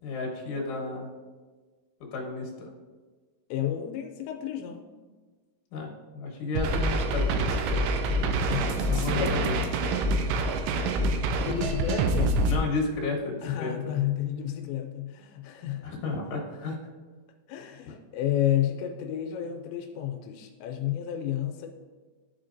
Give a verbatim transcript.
É a tia da protagonista. Ela não tem cicatriz, não. Ah, achei que ia ter uma cicatriz. Não, discreta. discreta. Ah, tá, entendi de bicicleta. É, dica três, valendo três pontos. As minhas alianças